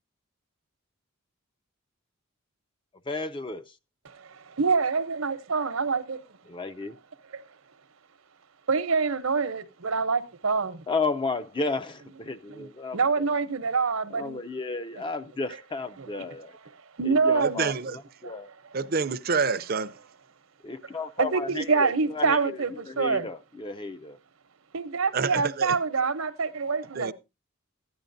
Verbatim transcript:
Evangelist. Yeah, that's a nice song. I like it. You like it? But he ain't anointed, but I like the song. Oh my God. No anointing at all, but oh, yeah, I'm done. I'm done. No. That thing, that thing was trash, son. I think he's got, he's talented for sure. You're a hater. He definitely has talent, though. I'm not taking away from him.